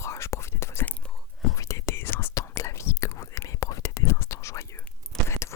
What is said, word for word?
proches, profitez de vos animaux, profitez des instants de la vie que vous aimez, profitez des instants joyeux. Faites-vous